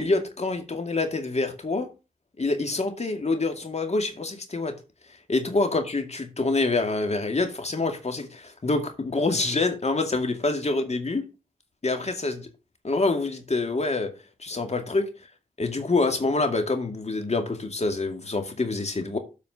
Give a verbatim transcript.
Elliot, quand il tournait la tête vers toi, il, il sentait l'odeur de son bras gauche, il pensait que c'était Watt. Et toi, quand tu, tu tournais vers, euh, vers Elliot, forcément, tu pensais que. Donc, grosse gêne. En mode, ça voulait pas se dire au début. Et après, ça se dit. En vrai, vous vous dites, euh, ouais, euh, tu sens pas le truc. Et du coup, à ce moment-là, bah, comme vous êtes bien potes, tout ça, c'est- vous vous en foutez, vous essayez de voir.